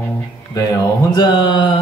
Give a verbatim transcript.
네, 어, 혼자